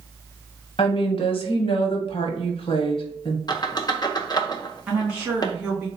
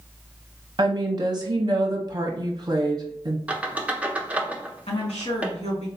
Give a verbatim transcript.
I mean, does he know the part you played in... And I'm sure he'll be